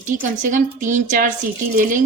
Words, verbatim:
सीटी कम से कम तीन चार सीटी ले लेंगे।